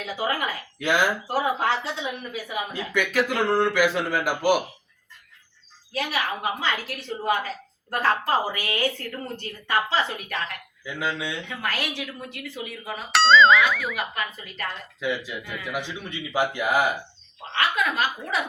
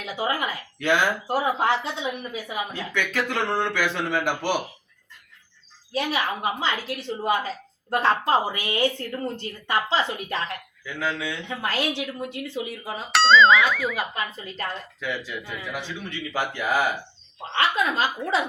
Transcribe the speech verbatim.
இல்ல தொடங்கல ஏன் தோற பக்கத்துல நின்னு பேசலாம் நீ பக்கத்துல நின்னு பேசணும் வேண்டாம் போ ஏங்க அவங்க அம்மா அடிக்கடி சொல்லுவாங்க இவங்க அப்பா ஒரே சிடுமூஞ்சின்னு தப்பா சொல்லிட்டாங்க என்னன்னு மயன் சிடுமூஞ்சின்னு சொல்லிருக்கணும் மாத்தி உங்க அப்பான்னு சொல்லிட்டாங்க சரி சரி சரி நான் சிடுமூஞ்சி நீ பாத்தியா பாக்கணுமா கூட